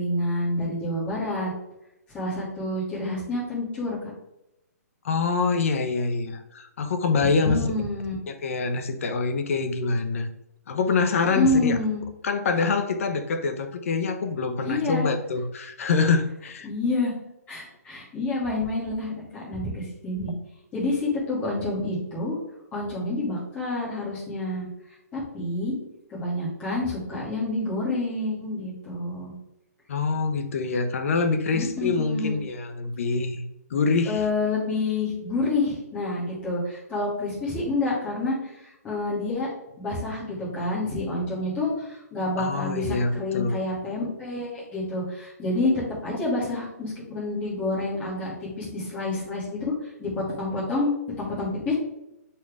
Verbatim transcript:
ringan dari Jawa Barat. Salah satu ciri khasnya kencur, Kak. Oh, iya iya iya. Aku kebayang sih Mhm. ya kayak nasi T O ini kayak gimana. Aku penasaran sih, aku Mhm. kan padahal kita deket ya, tapi kayaknya aku belum pernah coba Iya, tuh. iya. Iya, main-mainlah Kak nanti ke sini. Jadi si tetug oncom itu, oncomnya dibakar harusnya. Tapi kebanyakan suka yang digoreng gitu. Oh gitu ya, karena lebih crispy mungkin Mm-mm. ya, lebih gurih. Eh, lebih gurih. Nah, gitu. Kalau crispy sih enggak karena eh, dia basah gitu kan. Si oncomnya tuh nggak bakal Oh bisa iya kering betul. kayak tempe gitu. Jadi tetap aja basah meskipun digoreng agak tipis di slice-slice gitu, dipotong-potong, potong-potong tipis